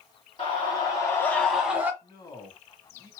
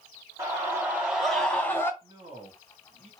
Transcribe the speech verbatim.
No.